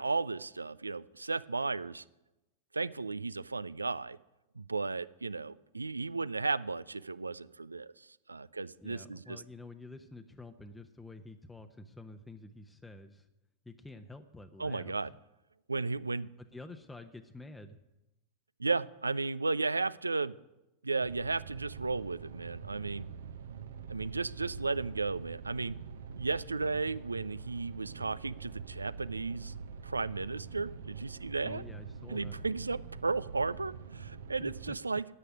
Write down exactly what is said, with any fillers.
all this stuff. You know, Seth Meyers, thankfully, he's a funny guy. But, you know, he, he wouldn't have much if it wasn't for this. Because uh, this yeah, is well, just... you know, when you listen to Trump and just the way he talks and some of the things that he says, you can't help but laugh. Oh, my God. When he, when... But the other side gets mad. Yeah, I mean, well, you have to, yeah, you have to just roll with it, man. I mean, I mean, just, just let him go, man. I mean, yesterday when he was talking to the Japanese prime minister, did you see that? Oh, yeah, I saw and that. And he brings up Pearl Harbor. And it's just like,